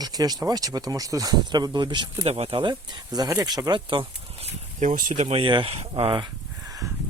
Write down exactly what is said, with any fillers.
Звісно, важче, тому що тут треба було більше води давати, але взагалі, якщо брати, то і ось сюди моє а,